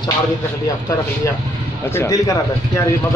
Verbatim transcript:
चार दिन रख लिया, हफ्ता रख लिया, फिर दिल करा था यार ये